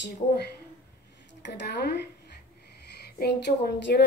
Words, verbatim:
쥐고 그 다음 왼쪽 엄지로